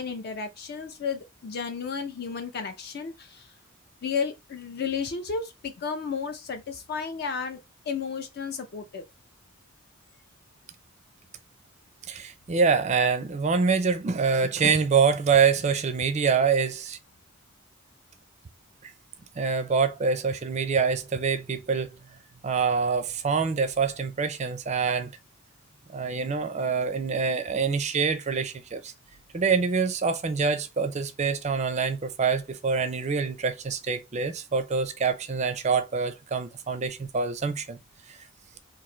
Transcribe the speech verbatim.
interactions with genuine human connection, real relationships become more satisfying and emotional supportive. Yeah, and one major uh, change brought by social media is uh, brought by social media is the way people uh, form their first impressions and uh, you know uh, in, uh, initiate relationships. Today, individuals often judge others based on online profiles before any real interactions take place. Photos, captions, and short bios become the foundation for assumption.